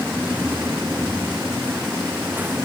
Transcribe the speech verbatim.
(no speech)